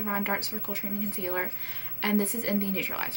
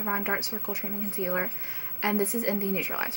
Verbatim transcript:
Von Dark Circle Treatment Concealer, and this is in the Neutralize.